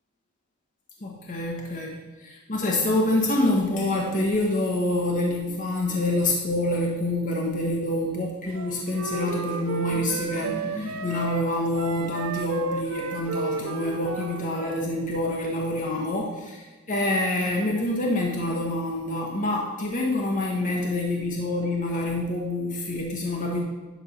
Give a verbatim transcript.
Ok, ok. Ma sai, stavo pensando un po' al periodo dell'infanzia e della scuola, che comunque era un periodo un po' più spensierato per noi, visto che non avevamo tanti obblighi e quant'altro, come può capitare ad esempio ora che lavoriamo. E mi è venuta in mente una domanda, ma ti vengono mai in mente degli episodi magari un po' buffi che ti sono capitati?